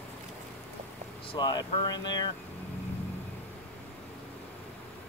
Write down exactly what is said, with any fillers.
Slide her in there.